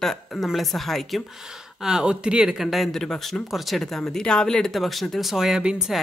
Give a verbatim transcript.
നമ്മളെ സഹായിക്കും. ഒത്തിരി എടുക്കേണ്ട എന്തൊരു ഭക്ഷണം കുറച്ചെടുത്താൽ മതി. രാവിലെ എടുത്ത ഭക്ഷണത്തിൽ സോയാബീൻസ്